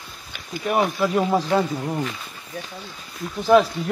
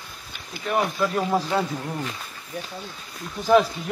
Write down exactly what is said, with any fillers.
Te vamos a estar yo más grande, bro. Ya sabes. Y tú sabes que yo